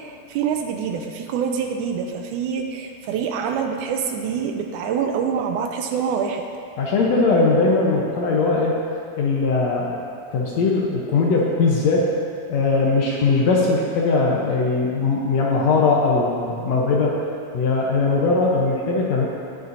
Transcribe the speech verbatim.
في ناس جديده، ففي كوميديا جديده، ففي فريق عمل بتحس بيه بالتعاون قوي مع بعض، تحس ان هم واحد. عشان كده انا دايما مقتنع اللي هو التمثيل والكوميديا بالذات مش مش بس محتاجه مهاره او موهبه، هي مجرد محتاجه